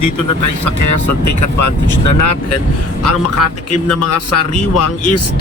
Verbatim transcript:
Dito na tayo sa Quezon, take advantage na natin ang makatikim na mga sariwang is